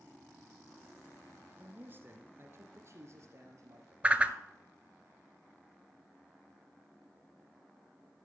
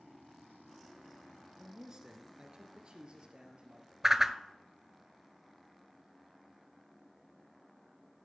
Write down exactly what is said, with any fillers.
Amusing, I took the cheeses down to my